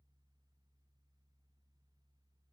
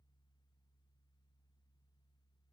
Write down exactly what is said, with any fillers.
(no speech)